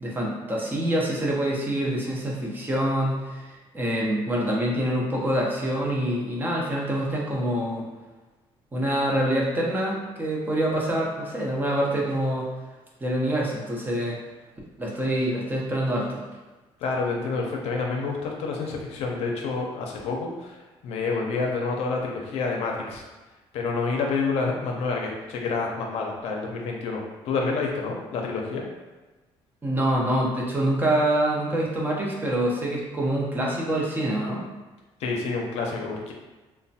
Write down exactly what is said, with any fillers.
de fantasía, si se le puede decir, de ciencia ficción. Eh, bueno, también tienen un poco de acción y, y nada, al final te muestran como una realidad alterna que podría pasar, no sé, en alguna parte como del universo. Entonces, la estoy, la estoy esperando harto. Claro, entiendo perfectamente. A mí me gusta harto la ciencia ficción. De hecho, hace poco me volví a tener toda la trilogía de Matrix. Pero no vi la película más nueva, que sé que era más mala, la del dos mil veintiuno. Tú también la viste, ¿no? La trilogía. No, no, de hecho nunca, nunca he visto Matrix, pero sé que es como un clásico del cine, ¿no? Sí, sí, un clásico, porque